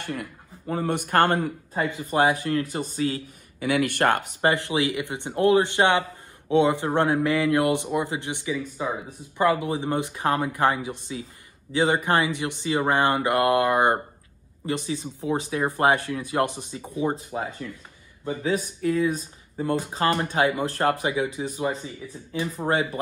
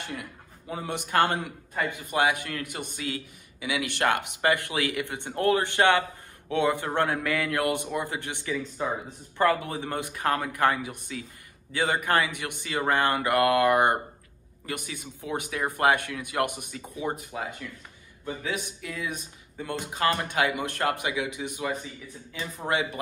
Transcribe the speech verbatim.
unit. One of the most common types of flash units you'll see in any shop, especially if it's an older shop or if they're running manuals or if they're just getting started. This is probably the most common kind you'll see. The other kinds you'll see around are, you'll see some forced air flash units. You also see quartz flash units. But this is the most common type. Most shops I go to, this is what I see. It's an infrared black.